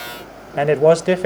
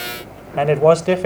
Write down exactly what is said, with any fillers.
and it was difficult.